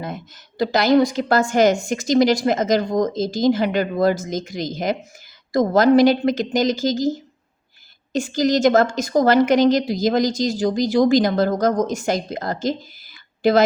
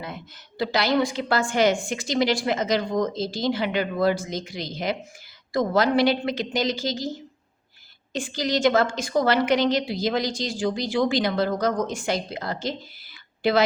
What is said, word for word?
है। तो टाइम उसके पास है सिक्सटी मिनट्स में अगर वो एटीन हंड्रेड वर्ड्स लिख रही है तो वन मिनट में कितने लिखेगी। इसके लिए जब आप इसको वन करेंगे तो ये वाली चीज़ जो भी जो भी नंबर होगा वो इस साइड पे आके डिवाइड